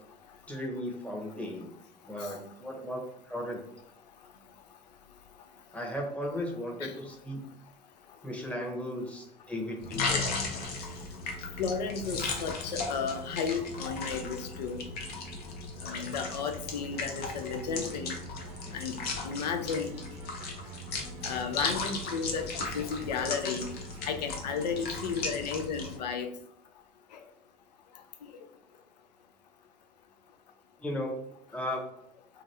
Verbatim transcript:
Trevi Fountain, but what about Florence? I have always wanted to see Michelangelo's David before. Florence is such a high on my list too. Uh, the art scene that is a legendary, and imagine uh, wandering through the Uffizi gallery. I can already feel the Renaissance vibes. You know, uh,